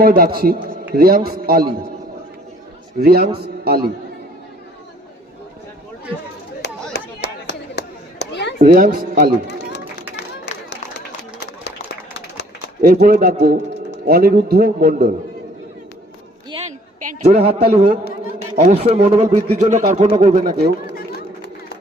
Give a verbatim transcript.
ডাকছি রিয়াংস আলী রিয়াংস আলী রিয়াংস আলী এরপরে ডাকবো অনিরুদ্ধ মণ্ডল। জোরে হাততালি হোক। অবশ্যই মনোবল বৃদ্ধির জন্য কার্পণ্য করবে না কেউ।